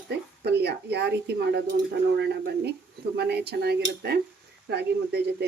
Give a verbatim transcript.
ಮತ್ತು ಪಲ್ಯ ಯಾವ ರೀತಿ ಮಾಡೋದು ಅಂತ ನೋಡೋಣ ಬನ್ನಿ. ತುಂಬಾ ಚೆನ್ನಾಗಿರುತ್ತೆ ರಾಗಿ ಮುದ್ದೆ ಜೊತೆ